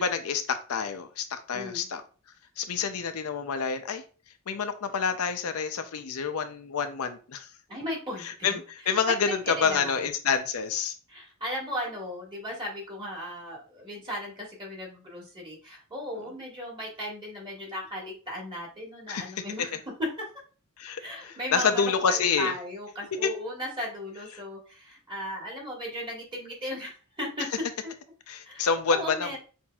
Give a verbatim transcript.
ba nag-stock tayo, stock tayo ng Hmm. stock. Ta's minsan di natin namamalayan, ay, may manok na pala tayo sa re sa freezer one one month na. Ay, may point May din. may mga May gano'n point ka ka bang din ano, naman. instances? Alam mo ano, 'di ba sabi ko nga, ah, minsanan kasi kami naggo-grocery. Oo, Mm. medyo may time din na medyo nakakaligtaan natin 'no, na ano, may mga may mga Nasa dulo manok pala kasi, eh. tayo kasi oo, nasa dulo. So, ah, alam mo medyo nangitim-ngitim. Isang buwan Oo, ba ng me